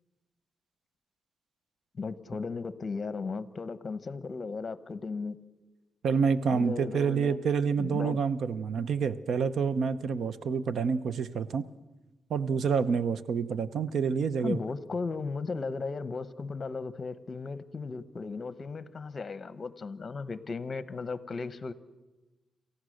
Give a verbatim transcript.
भाई छोड़ने को तैयार हूँ, आप थोड़ा कंसर्न कर लो यार आपकी टीम में। चल मैं एक काम, ते, अगर तेरे लिए तेरे लिए मैं दोनों बैक। काम करूंगा ना, ठीक है। पहला तो मैं तेरे बॉस को भी पटाने की कोशिश करता हूँ, और दूसरा अपने बॉस को भी पटाता हूँ, तेरे लिए अब जगह बॉस को, मुझे लग रहा है यार बॉस को पटा लोगे फिर एक टीममेट की भी जरूरत पड़ेगी ना, वो टीममेट कहाँ से आएगा, बहुत समझाओ ना फिर टीममेट मतलब कलीग्स।